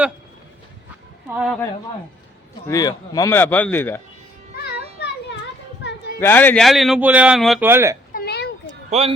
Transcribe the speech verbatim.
લ્યો મમરા ભરી દીધા. ત્યારે જાલી નું રહેવાનું હતું. હાલે ફોન